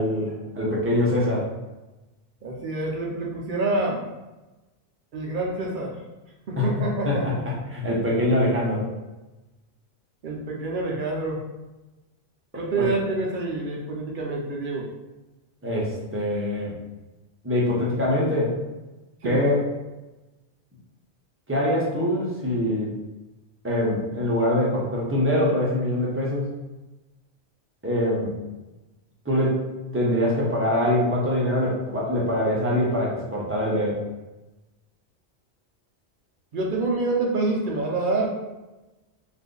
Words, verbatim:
el, el pequeño César. Así es, le, le pusiera el gran César. El pequeño Alejandro. El pequeño Alejandro. ¿Cuánta edad tienes ahí hipotéticamente, Diego? Este, de hipotéticamente, ¿qué, ¿qué harías tú si eh, en lugar de comprarte un dedo por ese millón de pesos, eh, tú le tendrías que pagar a alguien? ¿Cuánto dinero le, le pagarías a alguien para que se cortara el dedo? Yo tengo un millón de pesos que me van a dar.